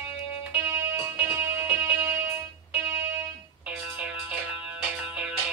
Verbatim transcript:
(no speech)